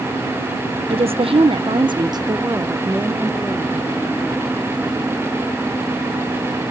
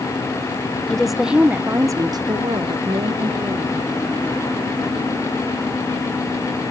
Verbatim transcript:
It is the hand that binds me to the world of men and women.